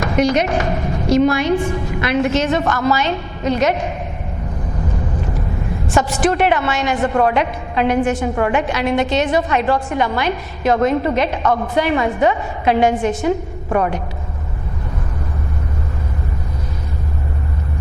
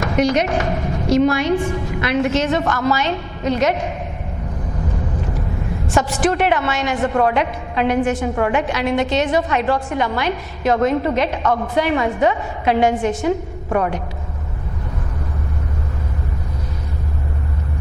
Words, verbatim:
will get imines, and in the case of amine will get substituted amine as a product, condensation product, and in the case of hydroxylamine you are going to get oxime as the condensation product.